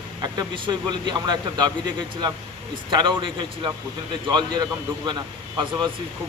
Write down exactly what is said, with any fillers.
একটা বিষয় বলে দিই, আমরা একটা দাবি রেখেছিলাম, স্টারও রেখেছিলাম, পুজোতে জল যেরকম ঢুকবে না, পাশাপাশি খুব